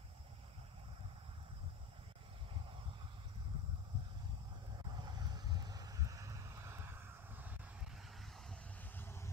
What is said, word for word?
(no speech)